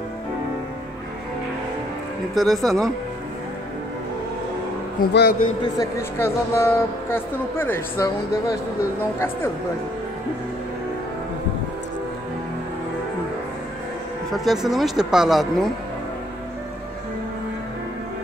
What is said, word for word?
Interesant, nu? Cumva dă impresia că ești cazat la Castelul Perești sau undeva, știu, la un castel, practic. De fapt, chiar se numește palat, nu?